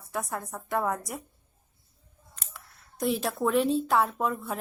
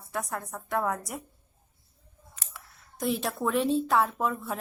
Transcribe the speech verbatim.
সাতটা সাড়ে সাতটা বাজে। তো এটা করে নিই, তারপর ঘরে